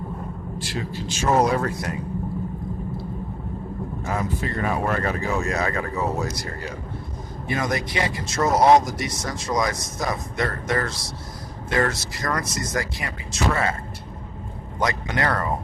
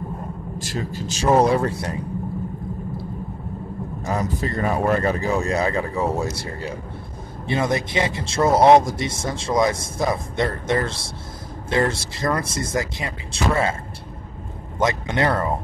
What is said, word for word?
to control everything. I'm figuring out where I got to go. Yeah, I got to go a ways here. Yeah, you know, they can't control all the decentralized stuff. There, there's there's currencies that can't be tracked, like Monero.